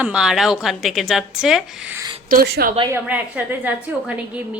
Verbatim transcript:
মারা ওখান থেকে যাচ্ছে, তো সবাই আমরা একসাথে যাচ্ছি। ওখানে গিয়ে